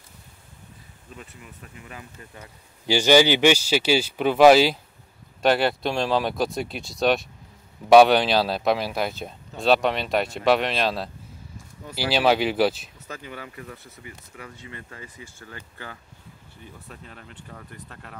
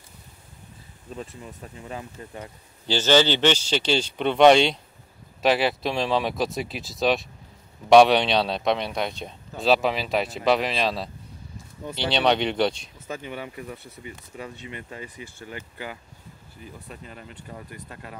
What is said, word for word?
Zobaczymy ostatnią ramkę, tak. Jeżeli byście kiedyś próbowali, tak jak tu my mamy kocyki czy coś, bawełniane, pamiętajcie, tak, zapamiętajcie, bawełniane. No ostatnią, i nie ma wilgoci. Ostatnią ramkę zawsze sobie sprawdzimy, ta jest jeszcze lekka, czyli ostatnia rameczka, ale to jest taka ramka.